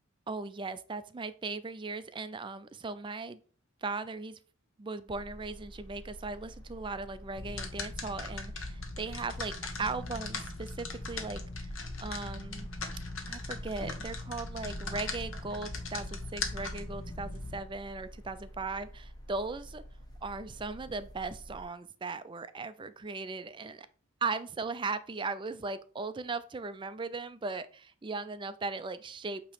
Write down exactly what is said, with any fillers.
Oh, yes, that's my favorite years, and, um, so my father, he's was born and raised in Jamaica, so I listen to a lot of, like, reggae and dancehall, and they have, like, albums specifically, like, um, I forget, they're called, like, Reggae Gold two thousand six, Reggae Gold two thousand seven, or two thousand five. Those are some of the best songs that were ever created, and I'm so happy I was, like, old enough to remember them, but young enough that it, like, shaped